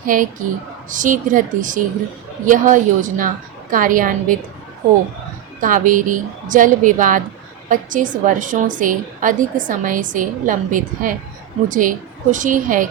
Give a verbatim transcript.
है कि शीघ्रातिशीघ्र यह योजना कार्यान्वित हो। कावेरी जल विवाद पच्चीस वर्षों से अधिक समय से लंबित है। मुझे खुशी है